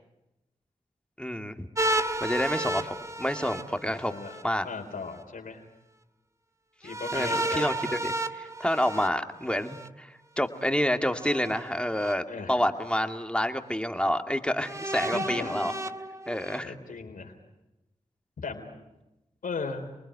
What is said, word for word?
อืมมันจะได้ไม่ส่งผลไม่ส่งผลกระทบมากอ่าต่อใช่ไหมอีบ๊อบเออแอร์พี่ลองคิดดูดิถ้ามันออกมาเหมือนจบไอ้นี่เลยนะจบสิ้นเลยนะเออเออประวัติประมาณล้านกว่าปีของเราอะไอ้ยก็แสนกว่าปีของเราเออ จะจริงเหรอแต่เออ